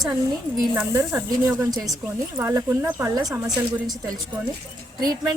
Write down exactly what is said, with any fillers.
అన్ని వీళ్ళందరూ సద్వినియోగం చేసుకొని వాళ్ళకున్న పళ్ళ సమస్యల గురించి తెలుసుకొని ట్రీట్మెంట్